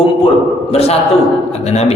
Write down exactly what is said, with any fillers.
kumpul bersatu, kata Nabi.